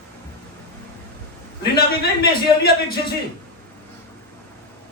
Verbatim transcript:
L'inarrivée, mais j'ai lui avec Jésus.